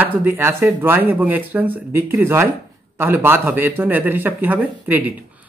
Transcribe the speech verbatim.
আর যদি asset drawing এবং expense decrease হয় তাহলে বাদ হবে, এর জন্য এদের হিসাব কি হবে ক্রেডিট।